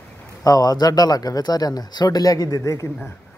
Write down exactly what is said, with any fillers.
हवा जड्डा लग बेचारिया ने सोड लिया कि दे दे कि